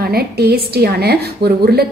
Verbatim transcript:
டேஸ்டியான ஒரு உருளை